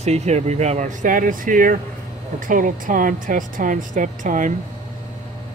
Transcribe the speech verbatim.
See here, we have our status here, our total time, test time, step time.